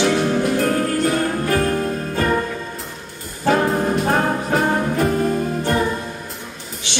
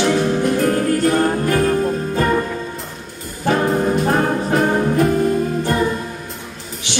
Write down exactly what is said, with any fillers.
是